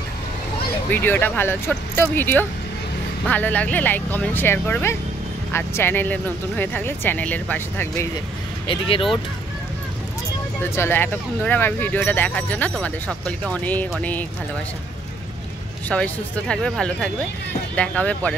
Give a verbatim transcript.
ভিডিওটা ভালো, ছোট্ট ভিডিও, ভালো লাগলে লাইক কমেন্ট শেয়ার করবে। আর চ্যানেলে নতুন হয়ে থাকলে চ্যানেলের পাশে থাকবে। এই যে এদিকে রোড। তো চলো, এতক্ষণ ধরে আমার ভিডিওটা দেখার জন্য তোমাদের সকলকে অনেক অনেক ভালোবাসা। সবাই সুস্থ থাকবে, ভালো থাকবে, দেখা হবে পরে।